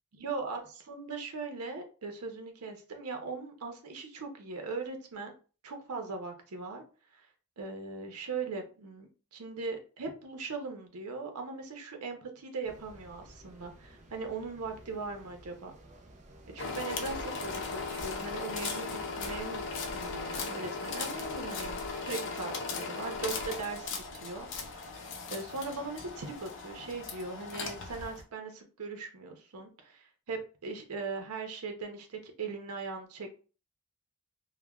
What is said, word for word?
Yo, aslında şöyle, eee, sözünü kestim. Ya, onun aslında işi çok iyi. Öğretmen, çok fazla vakti var. Eee, şöyle, ımm, şimdi hep buluşalım diyor ama mesela şu empatiyi de yapamıyor aslında. Hani, onun vakti var mı acaba? E, çünkü ben evden çok yoğun çalışıyorum. Hani, o memur memur, ımm, öğretmenim memur. Sürekli saatleri var. dörtte dersi bitiyor. Eee, sonra bana mesela trip atıyor. Şey diyor, hani, "Sen artık benimle sık görüşmüyorsun. Hep iş eee, her şeyden, işte, ki elini ayağını çek"